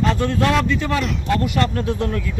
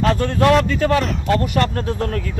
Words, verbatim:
আর যদি জবাব দিতে পারেন অবশ্যই আপনাদের জন্য গীত